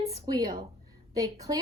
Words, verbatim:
Squeal. They clamber